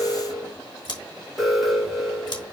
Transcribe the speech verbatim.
(no speech)